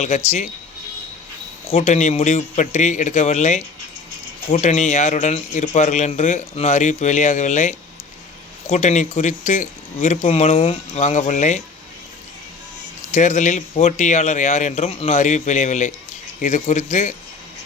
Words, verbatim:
கட்சி கூட்டணி முடிவு பற்றி எடுக்கவில்லை. கூட்டணி யாருடன் இருப்பார்கள் என்று இன்னும் அறிவிப்பு வெளியாகவில்லை. கூட்டணி குறித்து விருப்ப மனுவும் வாங்கவில்லை. தேர்தலில் போட்டியாளர் யார் என்றும் இன்னும் அறிவிப்பு வெளியவில்லை. இது குறித்து